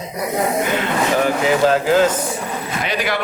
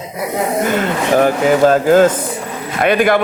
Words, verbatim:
Oke, bagus. Ayo tiga puluh